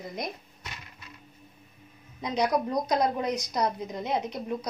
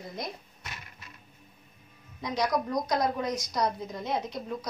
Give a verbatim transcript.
ನನಗೆ ಯಾಕೋ blue colour ಕೂಡ ಇಷ್ಟ ಆದ್ವಿ ಇದರಲ್ಲಿ, ಅದಕ್ಕೆ ಬ್ಲೂ ಕಲರ್